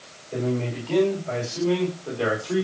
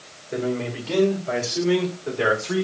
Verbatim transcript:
Then we may begin by assuming that there are three